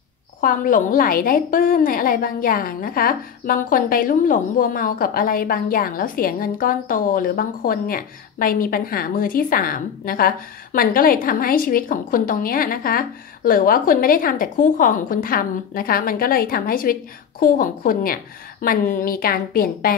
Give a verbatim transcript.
ความหลงไหลได้ปลื้มในอะไรบางอย่างนะคะบางคนไปลุ่มหลงบัวเมากับอะไรบางอย่างแล้วเสียเงินก้อนโตหรือบางคนเนี่ยไปมีปัญหามือที่สามนะคะมันก็เลยทำให้ชีวิตของคุณตรงนี้นะคะหรือว่าคุณไม่ได้ทำแต่คู่ครองของคุณทำนะคะมันก็เลยทำให้ชีวิตคู่ของคุณเนี่ยมันมีการเปลี่ยนแปลง